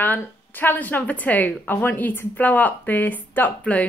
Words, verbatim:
And challenge number two, I want you to blow up this duck balloon